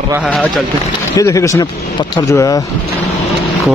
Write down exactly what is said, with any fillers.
रहा है चलते। ये देखिए किसी ने पत्थर जो है